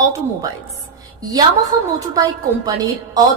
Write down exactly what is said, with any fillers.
automobiles, Yamaha motorbike কোম্পানির